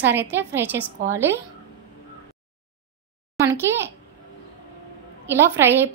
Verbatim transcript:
ఒకసారి అయితే ఫ్రై చేసుకోవాలి. మనకి ఇలా ఫ్రై అయిపోయి